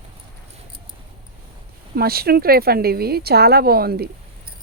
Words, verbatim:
Mushroom crepe అండి, ఇవి చాలా బాగుంది.